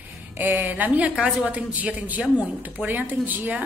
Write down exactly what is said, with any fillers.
É, na minha casa eu atendia, atendia muito, porém atendia